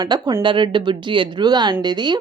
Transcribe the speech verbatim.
Kondareddy bridge ఎదురుగా అండి ఇది.